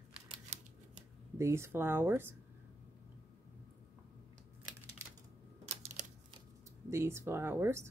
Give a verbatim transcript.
these flowers, these flowers,